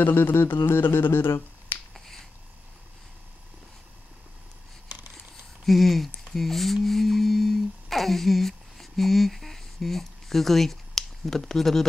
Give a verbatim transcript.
Googling.